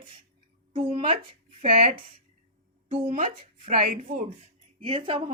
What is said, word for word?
too much fats, too much fried foods, ये सब